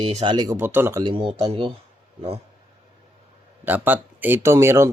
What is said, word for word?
Isali ko po to, nakalimutan ko, no? Dapat ito meron